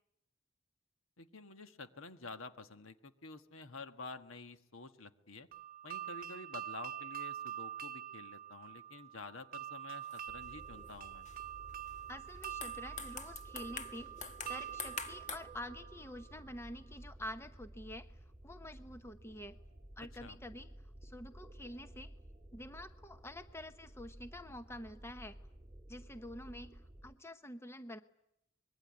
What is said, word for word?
देखिए, मुझे शतरंज ज़्यादा पसंद है क्योंकि उसमें हर बार नई सोच लगती है। वहीं कभी-कभी बदलाव के लिए सुडोकू भी खेल लेता हूँ, लेकिन ज़्यादातर समय शतरंज ही चुनता हूँ मैं। असल में शतरंज रोज खेलने से तर्क शक्ति और आगे की योजना बनाने की जो आदत होती है, वो मजबूत होती है। और अच्छा, कभी-कभी सुडोकू खेलने से दिमाग को अलग तरह से सोचने का मौका मिलता है, जिससे दोनों में अच्छा संतुलन बना।